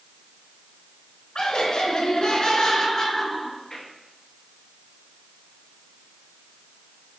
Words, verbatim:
(no speech)